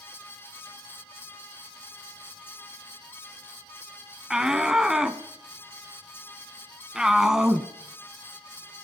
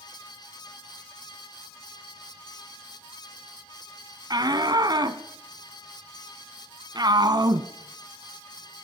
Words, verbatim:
Ah! Ow!